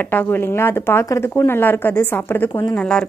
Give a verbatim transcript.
Cut ஆகும் இல்லைங்களா. அது பார்க்குறதுக்கும் நல்லா இருக்காது, சாப்பிட்றதுக்கும் வந்து நல்லா இருக்கும்.